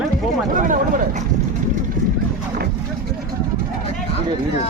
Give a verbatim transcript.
போக மாட்டேன்.